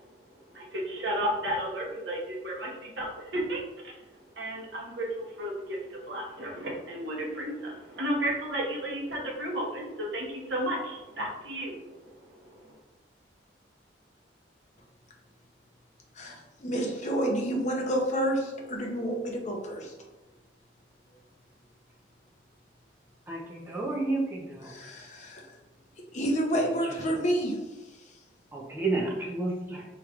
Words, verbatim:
I could shut off that alert because I did wear my seatbelt. And I'm grateful for the gift of laughter and what it brings us. And I'm grateful that you ladies had the room open, so thank you so much. Back to you. Miss Joy, do you want to go first, or do you want me to go first? I can go, or you can go. Either way works for me. Okay, then I will start.